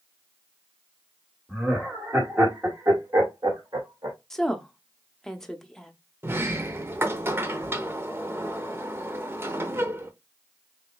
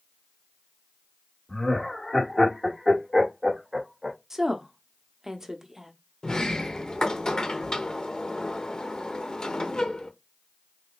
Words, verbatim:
So, answered the app.